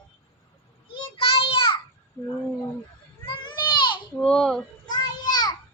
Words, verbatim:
ओ